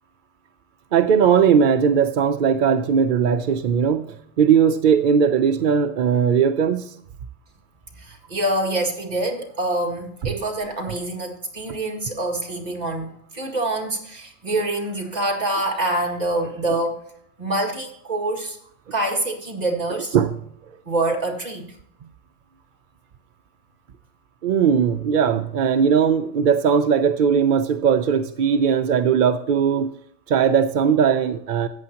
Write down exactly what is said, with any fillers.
I can only imagine that sounds like ultimate relaxation, you know. Did you stay in the traditional uh, ryokans? Yeah, yes, we did. Um, it was an amazing experience of sleeping on futons, wearing yukata, and uh, the multi-course kaiseki dinners were a treat. Mm, yeah, and you know, that sounds like a truly immersive cultural experience. I do love to try that sometime. Uh,